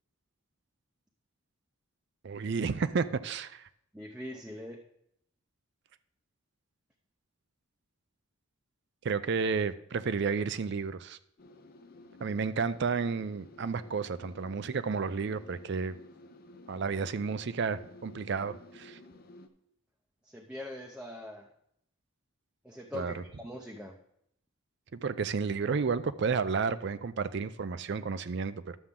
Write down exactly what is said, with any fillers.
Uy. Difícil, ¿eh? Creo que preferiría vivir sin libros. A mí me encantan ambas cosas, tanto la música como los libros, pero es que ah, la vida sin música es complicado. Se pierde esa, ese toque Claro. con la música. Sí, porque sin libros igual pues puedes hablar, pueden compartir información, conocimiento, pero